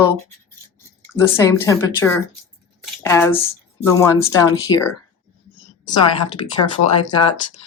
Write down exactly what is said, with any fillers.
the same temperature as the ones down here. Sorry, I have to be careful. I've got